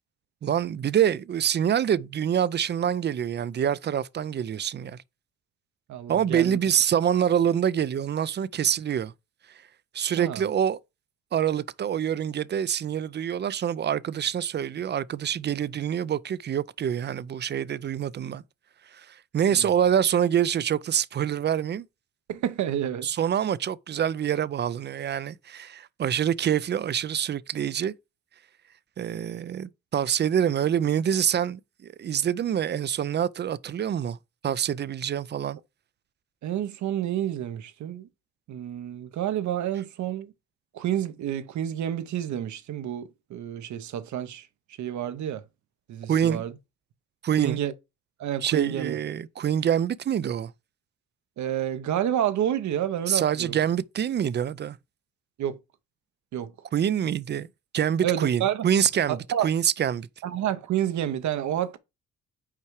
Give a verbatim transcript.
Lan bir de sinyal de dünya dışından geliyor, yani diğer taraftan geliyor sinyal. Allah Ama gel. belli bir zaman aralığında geliyor. Ondan sonra kesiliyor. Sürekli Ha. o aralıkta, o yörüngede sinyali duyuyorlar. Sonra bu arkadaşına söylüyor. Arkadaşı geliyor, dinliyor, bakıyor ki yok diyor, yani bu şeyde duymadım ben. Neyse, Hmm. olaylar sonra gelişiyor. Çok da spoiler vermeyeyim. Evet. Sonu ama çok güzel bir yere bağlanıyor yani. Aşırı keyifli, aşırı sürükleyici. Ee, tavsiye ederim. Öyle mini dizi sen izledin mi? En son ne hatır, hatırlıyor musun? Tavsiye edebileceğim falan. En son neyi izlemiştim? Hmm, galiba en son Queen's, e, Queen's Gambit'i izlemiştim. Bu e, şey satranç şeyi vardı ya, dizisi Queen, vardı. Queen Queen. Ga e, Queen Şey, Gambit. e, Queen Gambit miydi o? E, galiba adı oydu ya, ben öyle Sadece hatırlıyorum. Gambit değil miydi adı? Yok. Yok. Queen miydi? Gambit Evet, o Queen. galiba Queen's Gambit. hatta Queen's Gambit. aha, Queen's Gambit. Yani o hat